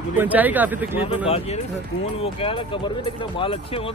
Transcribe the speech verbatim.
पंचाई काफी तकलीफ है। कौन वो कह रहा कबर में, लेकिन बाल अच्छे हो